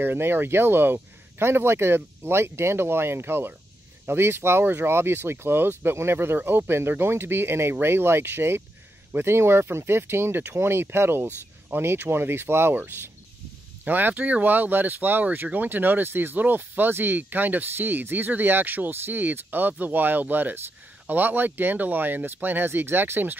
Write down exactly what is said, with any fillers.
and they are yellow, kind of like a light dandelion color. Now these flowers are obviously closed, but whenever they're open, they're going to be in a ray-like shape with anywhere from fifteen to twenty petals on each one of these flowers. Now after your wild lettuce flowers, you're going to notice these little fuzzy kind of seeds. These are the actual seeds of the wild lettuce. A lot like dandelion, this plant has the exact same structure